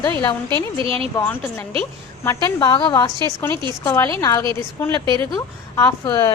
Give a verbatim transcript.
ఇలా ఉంటేనే బిర్యానీ బాగుంటుందండి. మటన్ బాగా వాష్ చేసుకొని తీసుకోవాలి. నాలుగైదు స్పూన్ల పెరుగు, హాఫ్